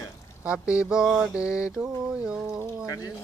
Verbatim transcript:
Happy birthday to you.